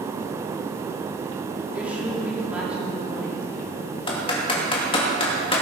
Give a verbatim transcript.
It should be matched.